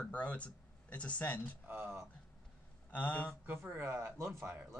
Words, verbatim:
bro. It's a, it's a send. Uh, um, go, go for uh, Lone Fire.